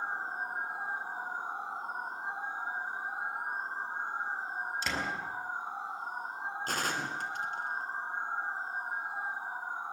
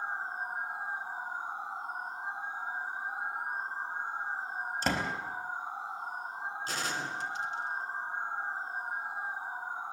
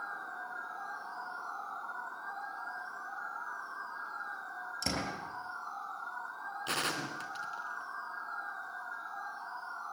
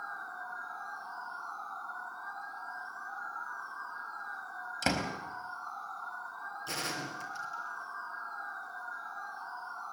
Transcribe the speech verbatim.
(no speech)